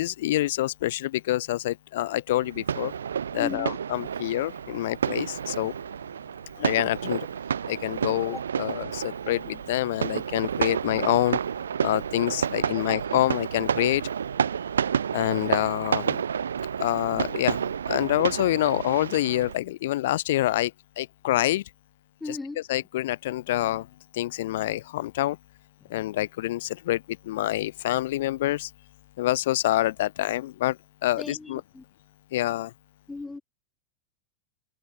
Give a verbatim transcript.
This year is so special because, as I uh, I told you before, that um, Mhm. I'm here in my place, so I can attend, I can go uh, celebrate with them, and I can create my own uh, things like in my home. I can create, and uh, uh, yeah, and also you know all the year, like even last year, I I cried just Mhm. because I couldn't attend uh, the things in my hometown, and I couldn't celebrate with my family members. It was so sad at that time, but uh, this Same. m- yeah. Mhm.